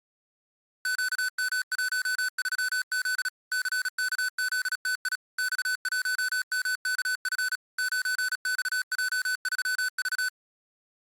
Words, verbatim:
(no speech)